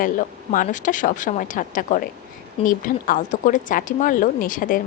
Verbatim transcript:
এলো। মানুষটা সবসময় ঠাট্টা করে। নিভ্রান আলতো করে চাটি মারল নিশাদের